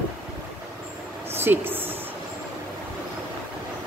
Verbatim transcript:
six.